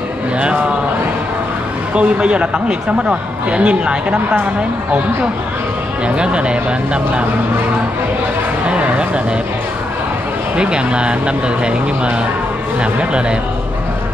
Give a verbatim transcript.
Dạ. À, tôi bây giờ là tẩn liệt xong hết rồi. Thì dạ. Anh nhìn lại cái đám tang anh thấy ổn chưa? Dạ rất là đẹp, anh Tâm làm thấy là rất là đẹp. Biết rằng là anh Tâm từ thiện nhưng mà làm rất là đẹp.